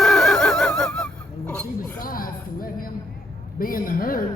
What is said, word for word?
And when she decides to let him be in the herd,